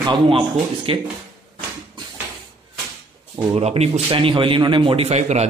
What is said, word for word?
दिखा दूं आपको इसके। और अपनी पुश्तैनी हवेली इन्होंने मॉडिफाई करा